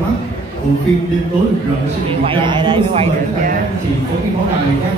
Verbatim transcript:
Bộ phim đêm tối rực rỡ sẽ bị quay lại đây, quay được chưa? Chỉ có cái món này